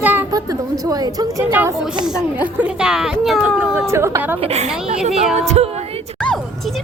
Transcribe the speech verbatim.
이 파트 너무 좋아해. 청춘하고 신장면. 자, 안녕. 너무 좋아. 여러분 안녕히 계세요. 너무 좋아해.